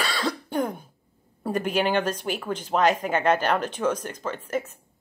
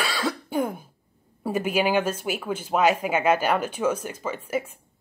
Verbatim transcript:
in the beginning of this week, which is why I think I got down to two oh six point six.